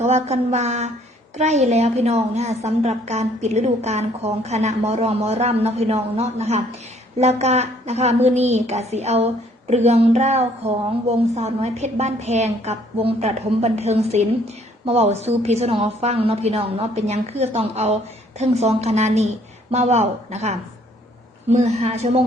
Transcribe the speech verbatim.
ว่ากันว่าใกล้แล้วพี่น้องนะคะสำหรับการปิดฤดูกาลของคณะหมอร้องหมอรำเนาะพี่น้องเนาะนะคะแล้วก็นะคะมือนี้กะสิเอาเรื่องเล่าของวงสาวน้อยเพชรบ้านแพงกับวงประถมบันเทิงศิลป์มาเว้าสู่พี่น้องฟังเนาะพี่น้องเนาะเป็นยังคือต้องเอาทั้งสองคณะนี้มาเว้านะคะมือหาชั่วโมง